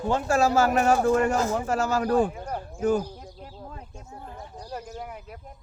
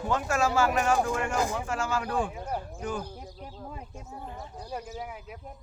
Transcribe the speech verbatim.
หวงกะละมังนะครับดูนะครับหวงกะละมังดูดู